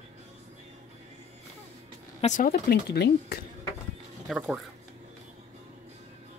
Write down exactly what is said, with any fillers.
I saw the blinky blink. Have a cork.